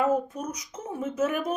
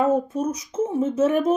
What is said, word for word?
А опорушку ми беремо